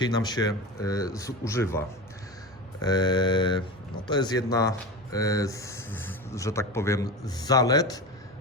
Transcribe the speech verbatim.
nam się zużywa. No to jest jedna z, że tak powiem, z zalet